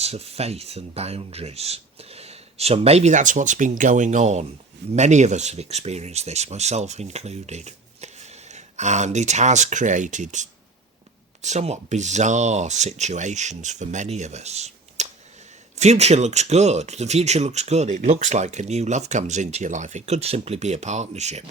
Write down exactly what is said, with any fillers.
of faith and boundaries. So maybe that's what's been going on. Many of us have experienced this, myself included. And it has created somewhat bizarre situations for many of us. Future looks good. The future looks good. It looks like a new love comes into your life. It could simply be a partnership.